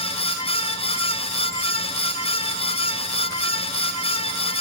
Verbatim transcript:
(no speech)